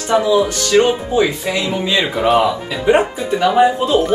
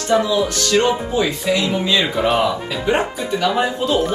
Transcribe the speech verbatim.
下の白っぽい繊維も見えるから、ブラックって名前ほど重